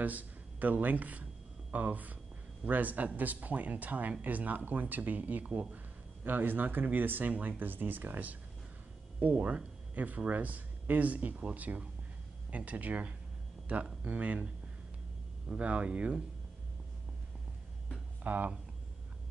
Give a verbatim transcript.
because the length of res at this point in time is not going to be equal, uh, is not going to be the same length as these guys. Or if res is equal to integer dot min value, um,